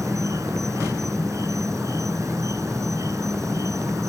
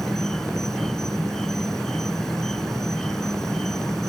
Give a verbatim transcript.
(no speech)